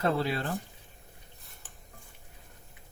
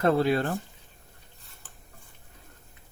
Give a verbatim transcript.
kavuruyorum.